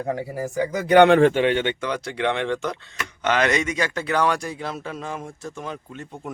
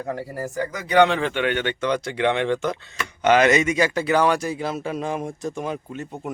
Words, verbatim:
এখানে এখানে এসে একদম গ্রামের ভেতরে, এই যে দেখতে পাচ্ছ গ্রামের ভেতর। আর এইদিকে একটা গ্রাম আছে, এই গ্রামটার নাম হচ্ছে তোমার কুলিপুকুর।